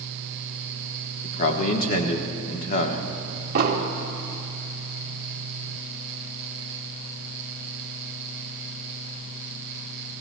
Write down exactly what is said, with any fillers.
He probably intended in time.